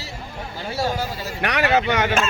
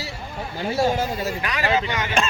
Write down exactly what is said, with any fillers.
நானும்